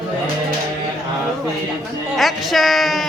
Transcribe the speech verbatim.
Action!